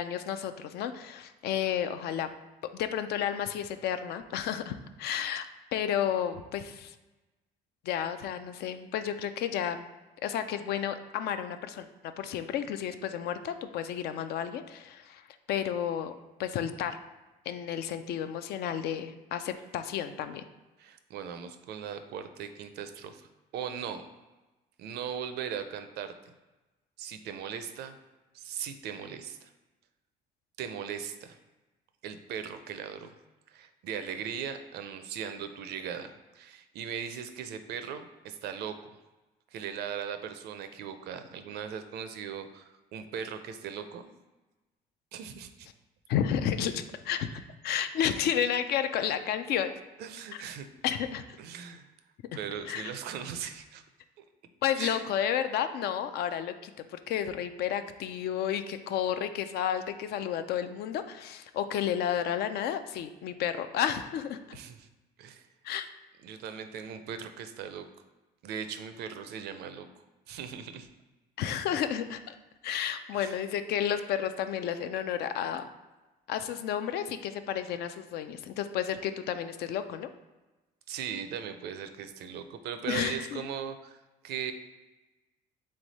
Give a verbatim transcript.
años nosotros, ¿no? Eh, ojalá de pronto el alma sí es eterna, pero pues ya, o sea, no sé, pues yo creo que ya, o sea, que es bueno amar a una persona por siempre, inclusive después de muerta, tú puedes seguir amando a alguien, pero pues soltar en el sentido emocional de aceptación también. Bueno, vamos con la cuarta y quinta estrofa. O no, no volveré a cantarte. Si te molesta, si te molesta. Te molesta el perro que ladró, de alegría anunciando tu llegada. Y me dices que ese perro está loco, que le ladra a la persona equivocada. ¿Alguna vez has conocido un perro que esté loco? No tiene nada que ver con la canción. Pero sí los conocí. Pues loco, de verdad, no. Ahora lo quito porque es re hiperactivo y que corre, y que salta, y que saluda a todo el mundo. O que le ladra a la nada. Sí, mi perro. Ah, Yo también tengo un perro que está loco. De hecho, mi perro se llama Loco. bueno, dice que los perros también le hacen honor a, a sus nombres y que se parecen a sus dueños. Entonces puede ser que tú también estés loco, ¿no? Sí, también puede ser que esté loco, pero, pero ahí es como que